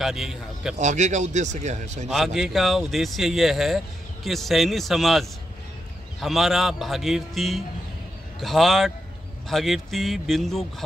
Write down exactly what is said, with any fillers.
कार्य यहाँ करते हैं। आगे का उद्देश्य क्या है? आगे का उद्देश्य यह है कि सैनी समाज हमारा भागीरथी घाट, भागीरथी बिंदु